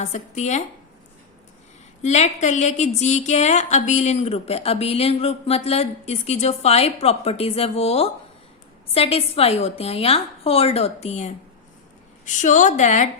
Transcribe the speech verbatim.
आ सकती है। लेट कर लिया कि जी क्या है, अबेलियन ग्रुप है। अबेलियन ग्रुप मतलब इसकी जो फाइव प्रॉपर्टीज है वो सेटिस्फाई होती हैं या होल्ड होती हैं। Show that